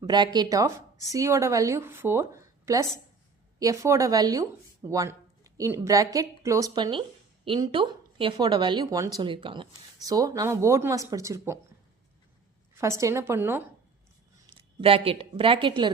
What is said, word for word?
bracket of C ஓட value four plus F ஓட value one in bracket close பண்ணி into F ஓட value one சொல்லியிருக்காங்க. So நம்ம போர்ட் மாஸ் படிச்சிருப்போம். ஃபஸ்ட் என்ன பண்ணோம், bracket bracketல